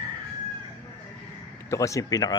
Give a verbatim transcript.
Ito kasi pinaka